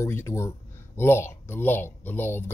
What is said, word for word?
we get the word law, the law, the law of God.